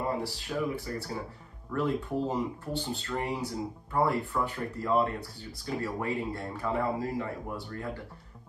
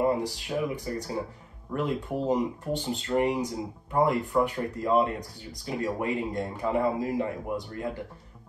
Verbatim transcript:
on. This show looks like it's going to really pull and pull some strings and probably frustrate the audience because it's going to be a waiting game, kind of how Moon Knight was, where you had to